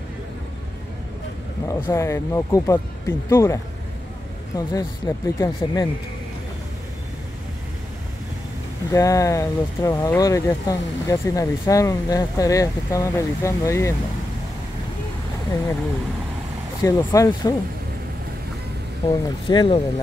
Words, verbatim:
No, o sea, no ocupa pintura, entonces le aplican cemento. Ya los trabajadores ya están, ya finalizaron de esas tareas que estaban realizando ahí en, en el cielo falso o en el cielo de la